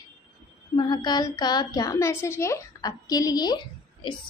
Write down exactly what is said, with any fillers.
महाकाल का क्या मैसेज है आपके लिए इस